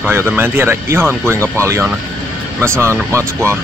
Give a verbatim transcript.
joten mä en tiedä ihan kuinka paljon mä saan matskua